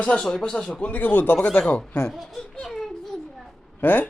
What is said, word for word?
আসো, এই পাশে আসো। কোন দিকে ভূত? বাবাকে দেখাও। হ্যাঁ হ্যাঁ